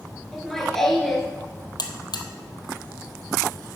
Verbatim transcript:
It's my anus.